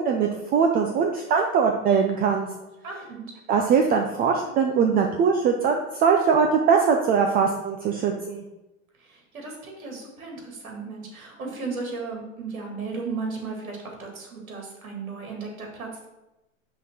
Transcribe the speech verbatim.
mit Fotos und Standort melden kannst. Das hilft dann Forschenden und Naturschützern, solche Orte besser zu erfassen und zu schützen. Ja, das klingt ja super interessant, Mensch. Und führen solche ja, Meldungen manchmal vielleicht auch dazu, dass ein neu entdeckter Platz